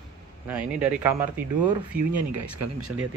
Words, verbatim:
Nah, ini dari kamar tidur, view-nya nih guys. Kalian bisa lihat